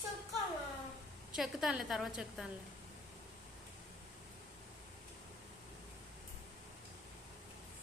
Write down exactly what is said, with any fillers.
చెక్కుతానులే, తర్వాత చెక్కుతానులే.